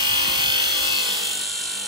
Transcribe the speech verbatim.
(no speech)